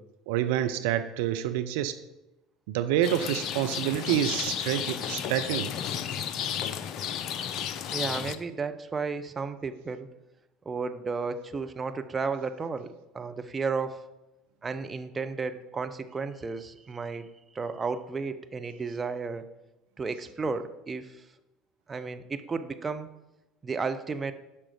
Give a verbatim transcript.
or events that uh, should exist. The weight of responsibility is striking. striking. Yeah, maybe that's why some people would uh, choose not to travel at all. Uh, the fear of unintended consequences might uh, outweigh any desire to explore. If, I mean, it could become the ultimate